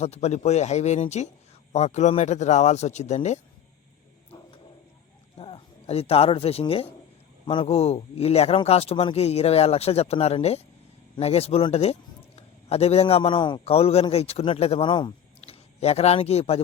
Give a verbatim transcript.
సత్తుపల్లి పోయే హైవే నుంచి ఒక కిలోమీటర్ రావాల్సి వచ్చిందండి. అది తార్ రోడ్ ఫేసింగే. మనకు వీళ్ళు ఎకరం కాస్ట్ మనకి ఇరవై ఆరు లక్షలు చెప్తున్నారండి. నెగోషియబుల్ ఉంటుంది. అదేవిధంగా మనం కౌలు కనుక ఇచ్చుకున్నట్లయితే మనం ఎకరానికి పది